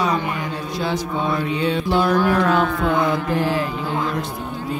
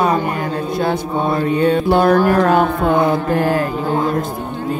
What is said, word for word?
I'm in it just for you. Learn your alphabet, you'll